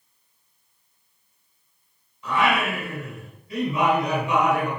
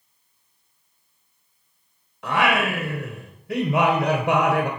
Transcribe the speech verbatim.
Ai, in mal verbale